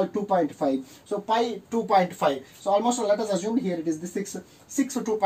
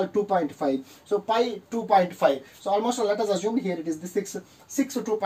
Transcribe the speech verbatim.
two point five. So pi two point five. So almost let us assume here it is the six, six to two point five.